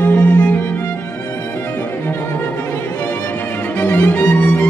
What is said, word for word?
(no speech)